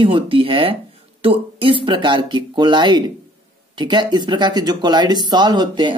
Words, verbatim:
होती है तो इस प्रकार के कोलाइड, ठीक है, इस प्रकार के जो कोलाइड सॉल्व होते हैं